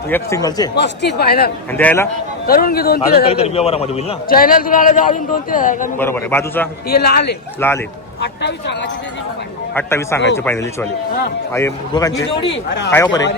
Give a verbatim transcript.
एक सिंगलचे पस्तीस फायनल आणि द्यायला करून घे दोन तीन हजार व्यवहारामध्ये होईल ना. चॅनल तुला अजून दोन तीन हजार बरोबर आहे. बाजूचा हे लाल आहे लाल आहे अठ्ठावीस सांगायचे अठ्ठावीस सांगायचे फायनल वाले आहे दोघांचे काय ऑफर आहे.